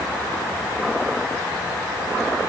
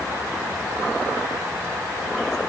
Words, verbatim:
(no speech)